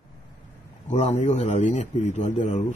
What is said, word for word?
Hola amigos de la línea espiritual de la luz.